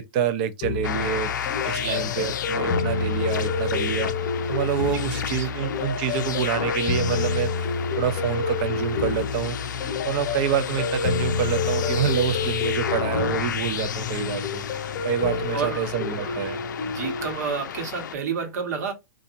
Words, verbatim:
इतना लेक्चर ले लिए, उस टाइम पे वो इतना ले लिया, इतना कर लिया। तो मतलब वो उस चीज़ उन उन चीज़ों को भुलाने के लिए मतलब मैं थोड़ा फ़ोन का कंज़्यूम कर लेता हूँ। मतलब कई बार तो मैं इतना कंज़्यूम कर लेता हूँ कि मतलब उस दिन में जो पढ़ा है वो भी भूल जाता हूँ कई बार तो। कई बार तो मेरे और साथ ऐसा भी होता है। जी, कब अ, आपके साथ पहली बार कब लगा?